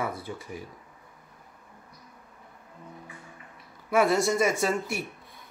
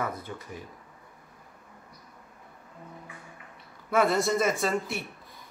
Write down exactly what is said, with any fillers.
这样子就可以了。那人生在争第